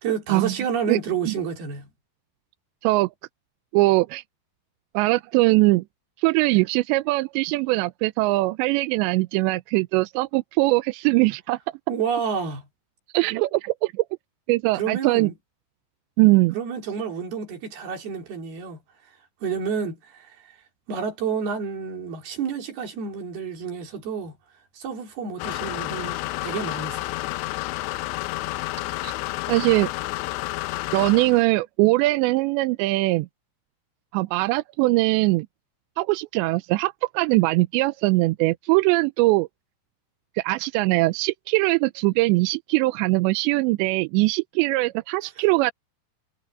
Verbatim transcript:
그래서 다섯 아, 시간 안에 그, 들어오신 거잖아요. 저, 그- 뭐, 마라톤 풀을 육십삼 번 뛰신 분 앞에서 할 얘기는 아니지만, 그래도 서브 사 했습니다. 와, 그래서, 아, 전, 그러면, 음, 그러면 정말 운동 되게 잘하시는 편이에요. 왜냐면 마라톤 한 막 십 년씩 하신 분들 중에서도 서브 사 못 하시는 분들 되게 많으세요. 사실, 러닝을 오래는 했는데, 아, 마라톤은 하고 싶지 않았어요. 하프까지는 많이 뛰었었는데, 풀은 또, 그 아시잖아요. 십 킬로미터에서 두 배인 이십 킬로미터 가는 건 쉬운데, 이십 킬로미터에서 사십 킬로미터